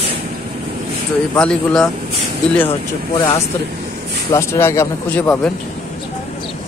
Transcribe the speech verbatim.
তো এই বালিগুলা দিলে হচ্ছে পরে আস্তে প্লাস্টারের আগে আপনি খুঁজে পাবেন।